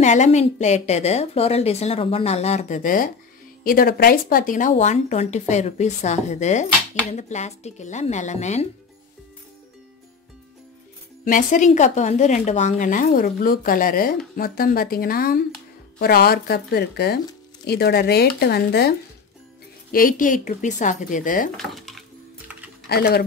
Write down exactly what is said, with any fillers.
Melamine plate இது floral டிசைன்ல ரொம்ப நல்லா இருந்தது. இதோட பிரைஸ் பாத்தீங்கன்னா one twenty-five rupees ஆகுது. இது வந்து பிளாஸ்டிக் இல்ல மெலமைன். மெஷரிங் கப் வந்து ரெண்டு வாங்குனேன். ஒரு ப்ளூ கலர். மொத்தம் பாத்தீங்கன்னா ஒரு ஆறு கப் இருக்கு. இதோட ரேட் வந்து eighty-eight rupees ஆகுது இது. அதுல ஒரு